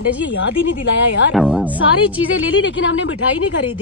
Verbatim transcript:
जी याद ही नहीं दिलाया यार, सारी चीजें ले ली लेकिन हमने मिठाई नहीं खरीदी।